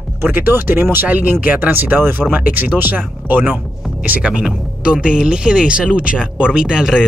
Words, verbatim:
Porque todos tenemos a alguien que ha transitado de forma exitosa o no ese camino, donde el eje de esa lucha orbita alrededor